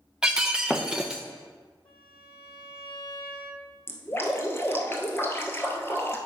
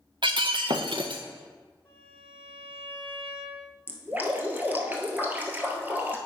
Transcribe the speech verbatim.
(no speech)